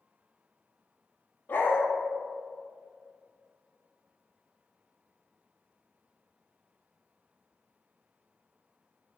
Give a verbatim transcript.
(no speech)